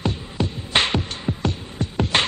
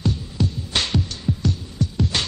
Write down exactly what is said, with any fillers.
(no speech)